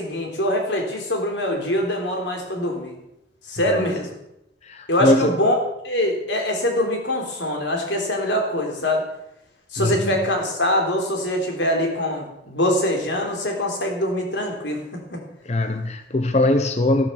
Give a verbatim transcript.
seguinte, eu refleti sobre o meu dia, eu demoro mais para dormir. Sério mesmo. Eu acho que o bom é, é você dormir com sono. Eu acho que essa é a melhor coisa, sabe? Se você estiver cansado ou se você estiver ali com bocejando, você consegue dormir tranquilo. Cara, por falar em sono,